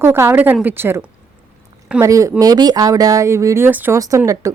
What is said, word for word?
ఒక ఆవిడ కనిపించారు. మరి మేబీ ఆవిడ ఈ వీడియోస్ చూస్తున్నట్టు